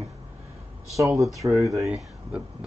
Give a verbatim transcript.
soldered through the, the